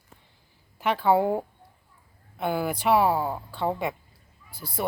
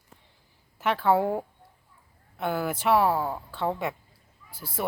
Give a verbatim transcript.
ถ้าเขาเออช่อเขาแบบสวย